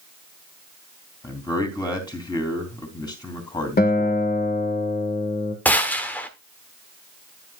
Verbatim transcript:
I'm very glad to hear of Mister McCartney.